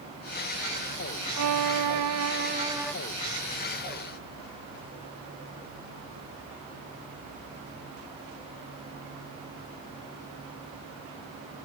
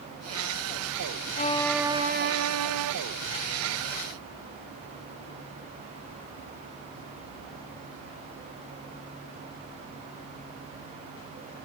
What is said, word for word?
(no speech)